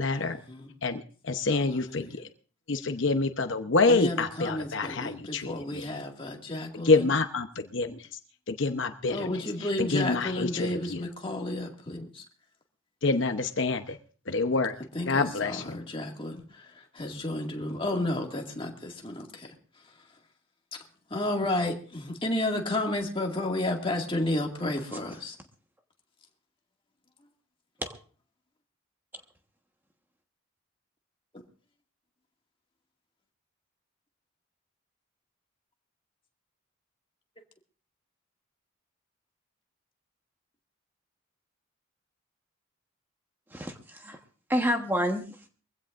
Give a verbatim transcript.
letter and, and saying you forgive. Please forgive me for the way I felt about how you treated me. Have, uh, forgive my unforgiveness. Forgive my bitterness. Oh, forgive Jacqueline my hatred Davis of you. McCauley up, please. Didn't understand it, but it worked. I think God I bless saw you. Her. Jacqueline has joined the room. Oh, no, that's not this one. Okay. All right. Any other comments before we have Pastor Neil pray for us? I have one.